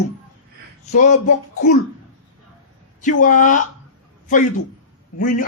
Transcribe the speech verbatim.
soo bokkul ci waa faydu muy ñu